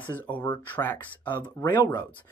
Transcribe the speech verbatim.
over tracks of railroads.